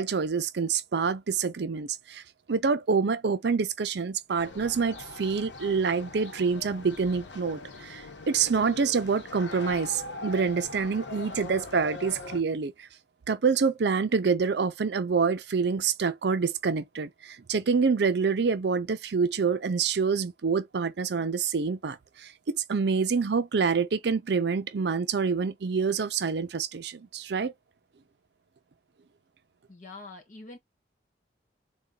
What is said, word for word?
choices can spark disagreements. Without oma- open discussions, partners might feel like their dreams are being ignored. It's not just about compromise, but understanding each other's priorities clearly. Couples who plan together often avoid feeling stuck or disconnected. Checking in regularly about the future ensures both partners are on the same path. It's amazing how clarity can prevent months or even years of silent frustrations, right? Yeah, even